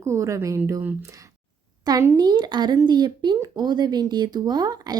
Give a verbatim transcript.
கூற வேண்டும். தண்ணீர் அருந்திய பின் ஓத வேண்டிய துவா